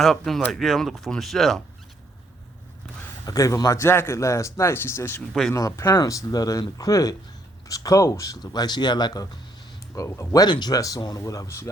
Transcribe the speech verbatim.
I helped them like, yeah, I'm looking for Michelle. I gave her my jacket last night. She said she was waiting on her parents to let her in the crib. It was cold. She looked like she had like a, a, a wedding dress on or whatever. She got